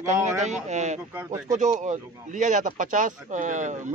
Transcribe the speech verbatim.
कहीं ना कहीं उसको जो लिया जाता पचास